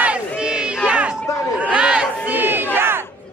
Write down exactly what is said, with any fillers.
Россия! Россия!